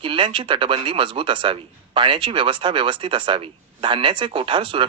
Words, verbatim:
किल्ल्यांची तटबंदी मजबूत असावी, पाण्याची व्यवस्था व्यवस्थित असावी, धान्याचे कोठार सुरक्षित